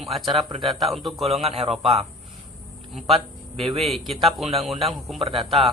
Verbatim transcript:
Acara Perdata untuk golongan Eropa. Empat B W Kitab Undang-Undang Hukum Perdata.